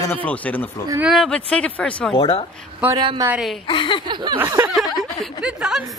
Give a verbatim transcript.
in the flow, say it in the flow. No, no, no, but say the first one. Bora? Bora mare. That sounds